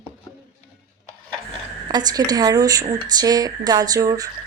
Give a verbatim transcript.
আজকে ঢ্যাঁড়স, উচ্ছে, গাজর